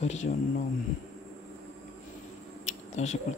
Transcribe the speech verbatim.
এর জন্য আশা করি